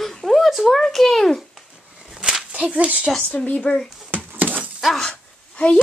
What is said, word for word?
Ooh, it's working! Take this, Justin Bieber. Ah, hey.